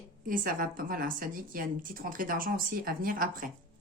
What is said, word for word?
Et ça va, voilà, ça dit qu'il y a une petite rentrée d'argent aussi à venir après.